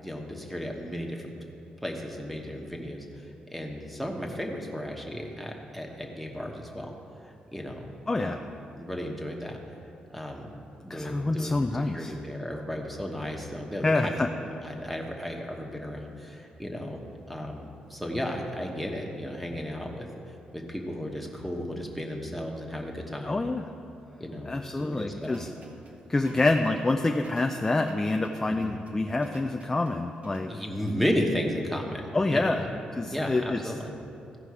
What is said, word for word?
you know, did security at many different places and many different venues. And some of my favorites were actually at, at, at gay bars as well. You know. Oh yeah. Really enjoyed that. Um, Because everyone's so nice. There, everybody was so nice. So the kind of I, I ever I ever been around. You know. Um, so yeah, I, I get it. You know, hanging out with, with people who are just cool, who are just being themselves and having a good time. Oh yeah. You know. Absolutely. Because because again, like once they get past that, we end up finding we have things in common. Like many things in common. Oh yeah. Yeah, it, absolutely. It's,